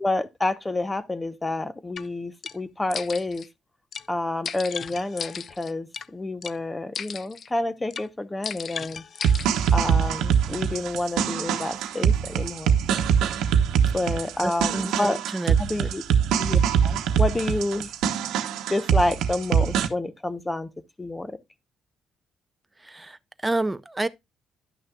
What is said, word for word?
what actually happened is that we s we part ways, um, early January because we were, you know, kinda taking it for granted, and, um, we didn't wanna be in that space anymore. But, That's um, what unfortunate. what do you yeah, what do you dislike the most when it comes on to teamwork? Um, I